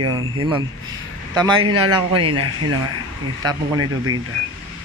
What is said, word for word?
Yun, yun ma'am. Tama yung hinala ko kanina. Yun nga. Tapon ko na yung tubig ito.